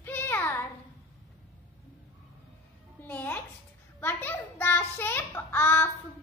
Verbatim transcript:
Pear. Next, what is the shape of